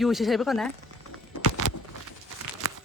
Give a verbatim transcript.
อยู่เฉยๆไปก่อนนะ